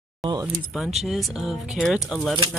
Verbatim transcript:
All of these bunches of carrots, eleven